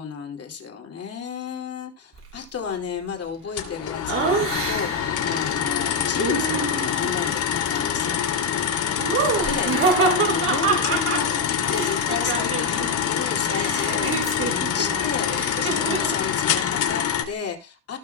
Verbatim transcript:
そうなんですよね。あとはね、まだ覚えてるやつで言うと、あの、ジーンズのね、女の子だったんですよ。で、あの、料理長が絶対最初にサイズを確認して、自分のサイズを測って、